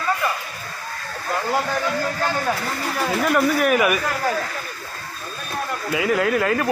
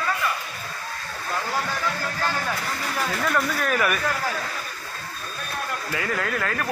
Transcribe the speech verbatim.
ഇല്ലല്ല ഒന്നും ചെയ്യില്ല അത് ലൈന് ലൈന് ലൈന്